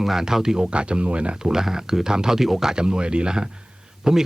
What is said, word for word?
งานเท่าที่โอกาสจำนวนนะถูกแล้วฮะคือทำเท่าที่โอกาสจำนวนดีแล้วฮะผมมี